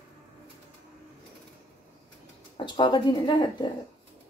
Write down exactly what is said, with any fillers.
غتبقاو غاديين على هاد